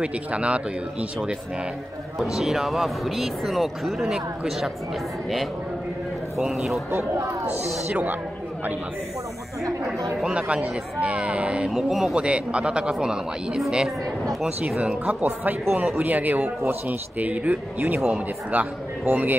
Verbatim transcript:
増えてきたなという印象ですね。こちらはフリースのクールネックシャツですね。紺色と白があります。こんな感じですね。モコモコで暖かそうなのがいいですね。今シーズン過去最高の売り上げを更新しているユニフォームですが、ホームゲーム